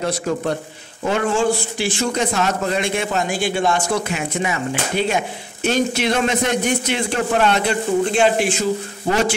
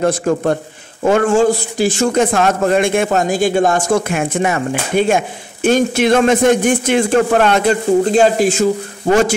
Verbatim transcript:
उसके ऊपर, और वो उस टिश्यू के साथ पकड़ के पानी के गिलास को खींचना है हमने, ठीक है। इन चीज़ों में से जिस चीज़ के ऊपर आके टूट गया टिश्यू वो